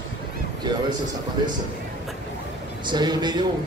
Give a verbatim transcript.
que a veces aparecen. Si hay un niño